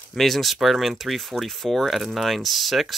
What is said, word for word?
Amazing Spider-Man three forty-four at a nine six.